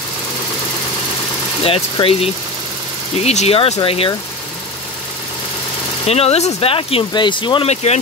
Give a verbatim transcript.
That's crazy. Your E G R's right here. You know, this is vacuum based. You want to make your engine